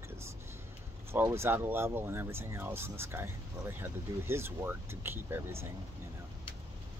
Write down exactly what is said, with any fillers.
because floor was out of level and everything else, and this guy really had to do his work to keep everything, you know,